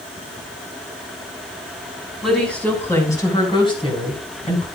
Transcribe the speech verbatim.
Liddy still clings to her ghost theory and